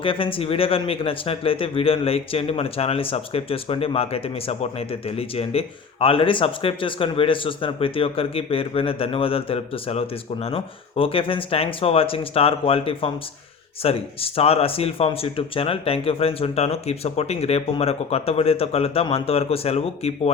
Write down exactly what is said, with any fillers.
Okay friends, ఈ video కానీ మీకు నచ్చినట్లయితే వీడియోని లైక్ చేయండి, మన ఛానల్ని సబ్స్క్రైబ్ చేసుకోండి, మాకైతే మీ సపోర్ట్ని అయితే తెలియజేయండి. ఆల్రెడీ సబ్స్క్రైబ్ చేసుకొని వీడియోస్ చూస్తున్న ప్రతి ఒక్కరికి పేరు పైన ధన్యవాదాలు తెలుపుతూ సెలవు తీసుకున్నాను. Okay friends, thanks for watching star quality forms sorry star Aseel forms YouTube channel. Thank you friends, ఉంటాను. Keep supporting. రేపు మరొక కొత్త వీడియోతో కలుద్దాం. అంతవరకు సెలవు. కీప్